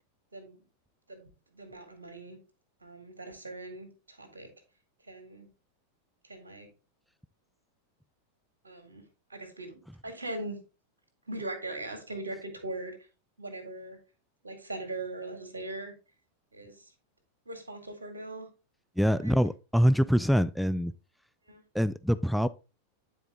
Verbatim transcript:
the the the amount of money um, that a certain topic can can like um I guess be I can be directed I guess can be directed toward whatever like senator or legislator is responsible for a bill. Yeah, no, a hundred percent. And and the prob